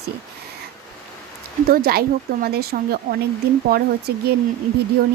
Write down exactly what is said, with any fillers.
তো যাই হোক, তোমাদের সঙ্গে অনেক দিন পর হচ্ছে গিয়ে ভিডিও